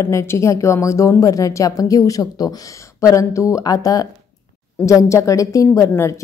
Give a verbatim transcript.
बर्नरची घ्या किंवा मग दोन बर्नरची आपण घेऊ शकतो. परंतु आता ज्यांच्याकडे तीन बर्नरची